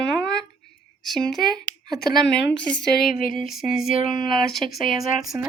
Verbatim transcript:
ama şimdi hatırlamıyorum. Siz söyleyebilirsiniz. Yorumlar açıksa yazarsınız.